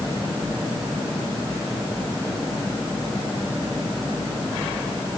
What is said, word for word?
(no speech)